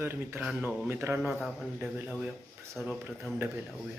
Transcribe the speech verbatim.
तर मित्रांनो मित्रांनो आता आपण डबे लावूया. सर्वप्रथम डबे लावूया.